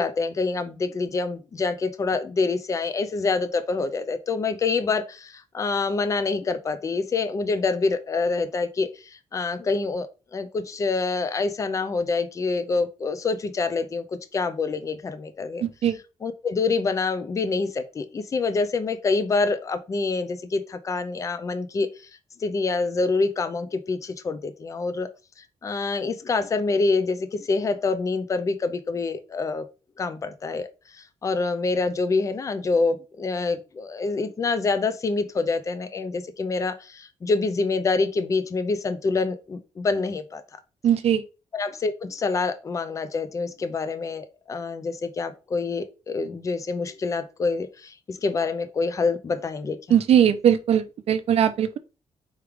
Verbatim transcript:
आते हैं, कहीं आप देख लीजिए हम जाके थोड़ा देरी से आए, ऐसे ज़्यादातर पर हो जाता है। तो मैं कई बार अ, मना नहीं कर पाती, इससे मुझे डर भी र अ, रहता है कि अ, कहीं ओ अ, कुछ अ, ऐसा ना हो जाए कि क सोच विचार लेती हूँ, कुछ क्या बोलेंगे घर में करके, जी। उनसे दूरी बना भी नहीं सकती। इसी वजह से मैं कई बार अपनी जैसे कि थकान या मन की स्थिति या ज़रूरी कामों के पीछे छोड़ देती हूँ और अ, इसका असर मेरी जैसे कि सेहत और नींद पर भी कभी-कभी अ, काम पड़ता है। और मेरा जो भी है ना जो अ, इतना ज़्यादा सीमित हो जाता है ना एन जैसे कि मेरा जो भी ज़िम्मेदारी के बीच में भी संतुलन बन नहीं पाता। जी। मैं आपसे कुछ सलाह माँगना चाहती हूँ इसके बारे में अ, जैसे कि आप कोई अ, जैसे मुश्किलात कोई इसके बारे में कोई हल बताएँगे क्या? जी, बिल्कुल, बिल्कुल, आप बिल्कुल